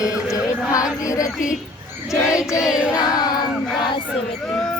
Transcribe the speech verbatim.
जय भागीरथी जय जय राम वासवती।